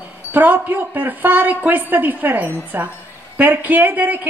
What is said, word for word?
proprio per fare questa differenza, per chiedere che